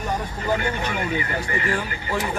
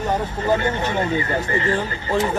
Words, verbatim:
Araç kullandığım için oluyor zaten. İşte diyorum o yüzden